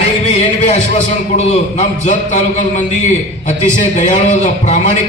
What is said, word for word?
ಏನ್ ಬಿ ಆಶ್ವಾಸನೆ ಕೊಡೋದು. ನಮ್ ಜತ್ ತಾಲೂಕದ ಮಂದಿಗೆ ಅತಿಶಯ ದಯಾಳವಾದ ಪ್ರಾಮಾಣಿಕ